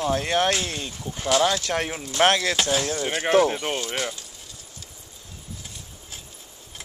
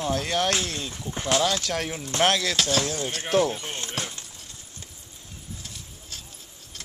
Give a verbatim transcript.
No, ahí hay cucarachas, hay un maggot, hay de todo. De todo yeah.